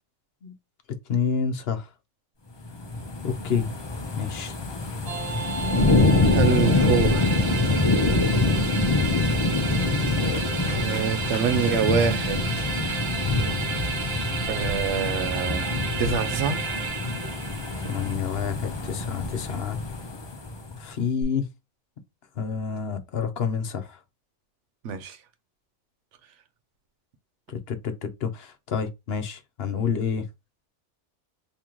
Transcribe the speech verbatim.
الاتنين صح. اوكي ماشي. الفور. آه، تمانية واحد. آه، تسعة تسعة. تمانية واحد تسعة تسعة. في آه رقم صح. ماشي. تو- تو- تو- تو- تو. طيب ماشي، هنقول ايه؟